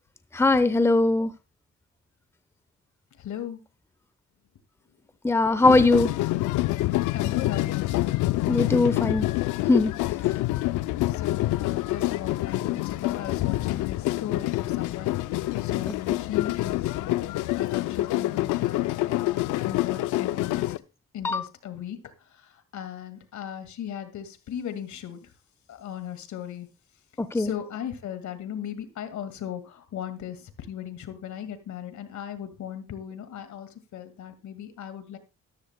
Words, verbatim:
Hi, hello. Hello. Yeah, how are you? I'm good. How are you? Me too, fine. Hmm. So, uh, just about five minutes ago, I was watching this story of someone. So, she is, uh, uh, she's completed her uh, bachelor's in just in just a week, and uh, she had this pre-wedding shoot on her story. Okay. So I felt that you know maybe I also want this pre-wedding shoot when I get married, and I would want to you know I also felt that maybe I would like